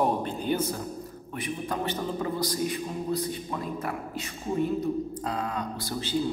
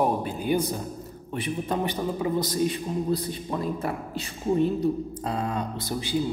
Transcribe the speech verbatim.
Pessoal, beleza? Hoje eu vou estar mostrando para vocês como vocês podem estar excluindo ah, o seu Gmail